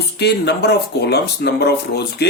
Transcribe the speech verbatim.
उसके number of columns number of रोज के